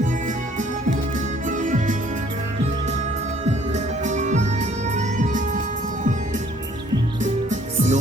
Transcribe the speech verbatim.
(no speech)